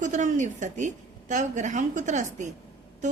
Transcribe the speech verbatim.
कुत्रं निवसति तव गृहं कुत्र अस्ति